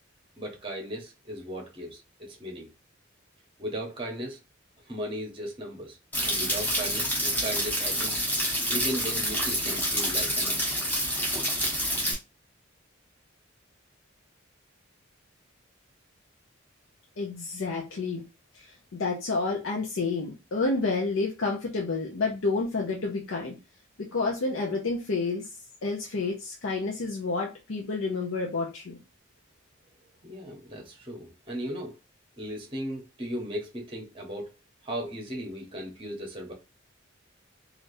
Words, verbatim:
But kindness is what gives its meaning. Without kindness, money is just numbers. And without kindness, with kindness, I think even very little can feel like enough. Exactly. That's all I'm saying. Earn well, live comfortable, but don't forget to be kind. Because when everything fails, else fades, kindness is what people remember about you. Yeah, that's true. And you know, listening to you makes me think about how easily we confuse the survival